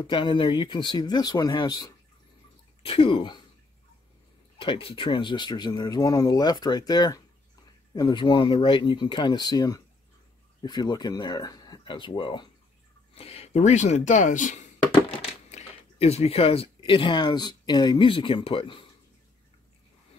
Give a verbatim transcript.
Down in there, you can see this one has two types of transistors in there. There's one on the left right there, and there's one on the right, and you can kind of see them if you look in there as well. The reason it does is because it has a music input.